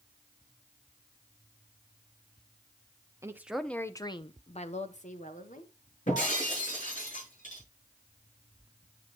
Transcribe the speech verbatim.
An Extraordinary Dream by Lord C. Wellesley.